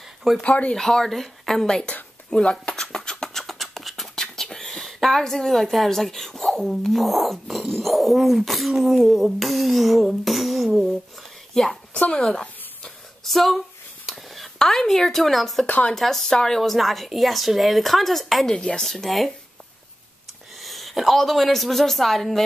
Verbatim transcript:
We partied hard and late. We were like, not exactly like that. It was like, yeah, something like that. So, I'm here to announce the contest. Sorry it was not yesterday. The contest ended yesterday. And all the winners were decided, and they